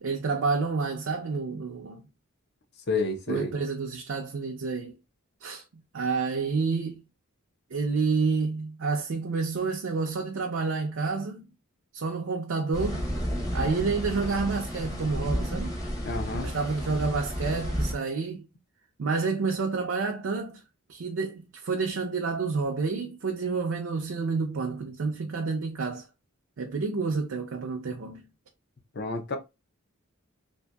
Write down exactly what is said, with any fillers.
Ele trabalha online, sabe? No, no- Sei, numa sei. empresa dos Estados Unidos aí. Aí ele, assim, começou esse negócio só de trabalhar em casa, só no computador. Aí ele ainda jogava basquete como hobby, sabe? Aham. Gostava de jogar basquete, de sair. Mas ele começou a trabalhar tanto que, de- que foi deixando de lado os hobbies. Aí foi desenvolvendo o síndrome do pânico, de tanto ficar dentro de casa. É perigoso até o cara não ter hobby. Pronto.